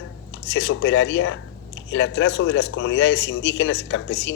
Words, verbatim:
se superaría el atraso de las comunidades indígenas y campesinas